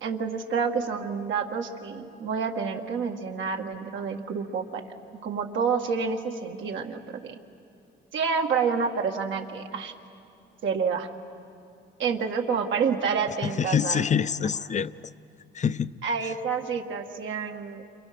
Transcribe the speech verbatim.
Entonces creo que son datos que voy a tener que mencionar dentro del grupo para como todos ir en ese sentido, ¿no? Porque siempre hay una persona que ah, se le va. Entonces como para estar atentas a, Sí, eso es cierto. a esa situación